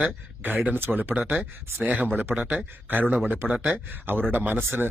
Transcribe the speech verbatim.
guidance വെളിപ്പെടട്ടെ, സ്നേഹം വെളിപ്പെടട്ടെ, കരുണ വെളിപ്പെടട്ടെ, അവരുടെ മനസ്സിന്